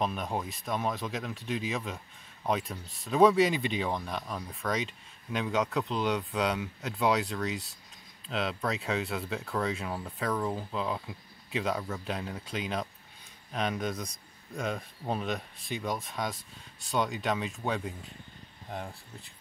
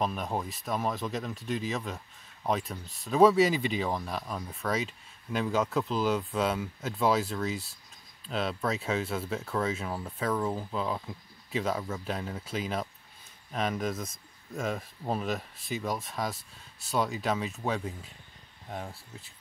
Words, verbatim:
on the hoist, I might as well get them to do the other items. So there won't be any video on that, I'm afraid. And then we've got a couple of um, advisories. Uh, brake hose has a bit of corrosion on the ferrule, but I can give that a rub down and a clean up. And there's a, uh, one of the seat belts has slightly damaged webbing, uh, which